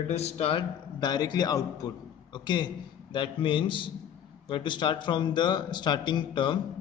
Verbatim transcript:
to start directly output. Okay, that means we have to start from the starting term.